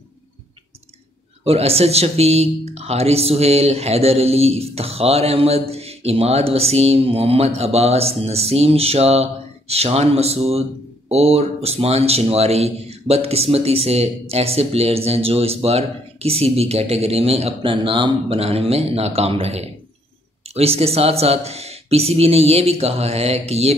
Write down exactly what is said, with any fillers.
और असद शफीक, हारिस सुहेल, हैदर अली, इफ्तिखार अहमद, इमाद वसीम, मोहम्मद अब्बास, नसीम शाह, शान मसूद और उस्मान शिनवारी बदकिस्मती से ऐसे प्लेयर्स हैं जो इस बार किसी भी कैटेगरी में अपना नाम बनाने में नाकाम रहे। और इसके साथ साथ पीसीबी ने यह भी कहा है कि ये